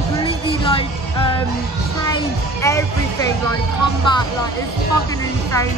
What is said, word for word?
completely like um changed everything, like come back, like it's fucking insane.